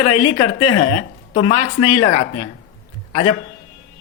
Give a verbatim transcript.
rally करते हैं तो मास्क नहीं लगाते हैं, आज जब